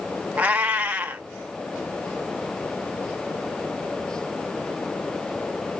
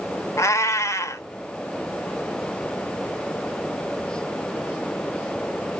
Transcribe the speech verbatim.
(no speech)